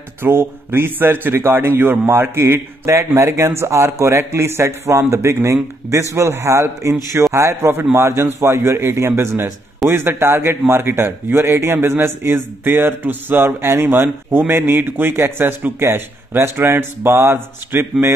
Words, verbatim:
through research regarding your market that margins are correctly set from the beginning. This will help ensure higher profit margins for your A T M business. Who is the target marketer? Your A T M business is there to serve anyone who may need quick access to cash. Restaurants, bars, strip malls,